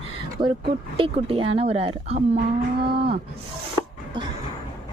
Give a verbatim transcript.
ஒரு குட்டி குட்டியான ஒரு ஆறு. அம்மா